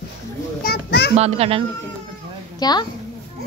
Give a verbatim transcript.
बंद करना क्या